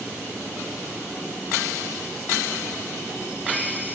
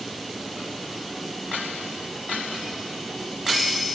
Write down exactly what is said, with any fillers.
(no speech)